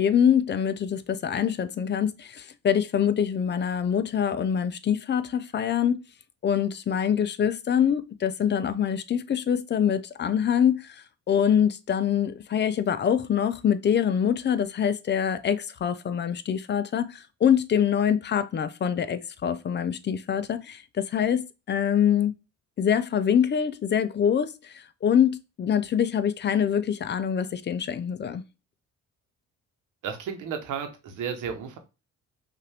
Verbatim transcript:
geben, damit du das besser einschätzen kannst, werde ich vermutlich mit meiner Mutter und meinem Stiefvater feiern und meinen Geschwistern. Das sind dann auch meine Stiefgeschwister mit Anhang. Und dann feiere ich aber auch noch mit deren Mutter, das heißt der Ex-Frau von meinem Stiefvater und dem neuen Partner von der Ex-Frau von meinem Stiefvater. Das heißt, ähm, sehr verwinkelt, sehr groß und natürlich habe ich keine wirkliche Ahnung, was ich denen schenken soll. Das klingt in der Tat sehr, sehr umfangreich.